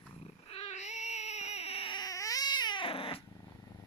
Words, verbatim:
(no speech)